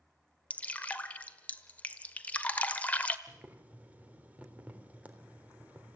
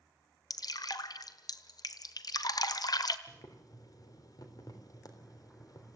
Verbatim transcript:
(no speech)